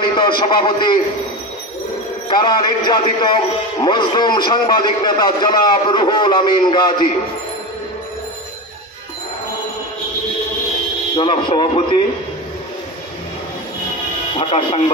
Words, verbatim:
সভাপতি কারা নির্যাতিত মজলুম সাংবাদিক নেতা জনাব রুহুল আমিন গাজী। জনাব সভাপতি ঢাকা সাংবাদিক